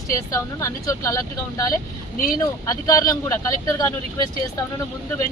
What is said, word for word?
చేస్తా ఉన్నాను. అన్ని చోట్ల అలర్ట్ గా ఉండాలి. నేను అధికారులను కూడా కలెక్టర్ గారు రిక్వెస్ట్ చేస్తా ఉన్నాను. ముందు